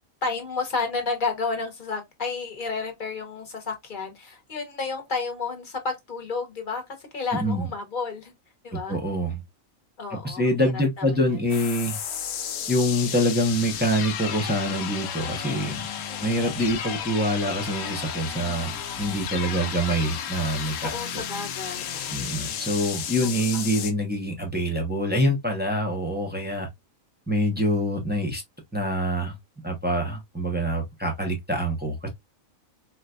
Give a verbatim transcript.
time mo sana na gagawa ng sasak ay ire-repair yung sasakyan, yun na yung time mo sa pagtulog, 'di ba? Kasi kailangan mong Mhm. humabol, 'di ba? Totoo. Tapos, Oo, eh, ang hirap dagdag pa naman dun, nun. eh, yung talagang mekaniko ko sana dito kasi mahirap din ipagtiwala kasi yung sasakyan sa hindi talaga gamay na Oo, mekaniko. sabagay, oo. Mm. So, yun, eh, hindi rin nagiging available. Ayun pala, oo, kaya medyo nai-st na napa kumbaga, nakakaligtaan ko ka